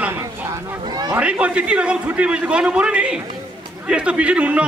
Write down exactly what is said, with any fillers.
हरेक मान्छे किन छुट्टी बजी गर्नु पर्यो नि यस्तो बिजी हुन्न